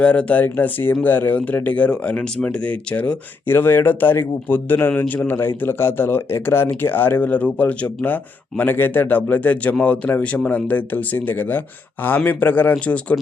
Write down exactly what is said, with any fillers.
ఇరవై తారీఖున సీఎంగా రేవంత్ రెడ్డి గారు అనౌన్స్మెంట్ ఇచ్చారు. ఇరవై ఏడో తారీఖు పొద్దున నుంచి మన రైతుల ఖాతాలో ఎకరానికి ఆరు వేల రూపాయల చొప్పున మనకైతే డబ్బులు అయితే జమ అవుతున్న విషయం మన అందరికీ తెలిసిందే కదా. హామీ ప్రకారం చూసుకుంటే